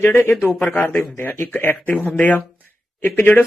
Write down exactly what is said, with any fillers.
ਜਿਹੜੇ ਇਹ ਦੋ ਪ੍ਰਕਾਰ ਦੇ ਹੁੰਦੇ ਆ, ਇੱਕ ਐਕਟਿਵ ਹੁੰਦੇ ਆ, ਇੱਕ ਜਿਹੜੇ